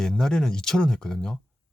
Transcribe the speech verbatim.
옛날에는 이천 원 했거든요.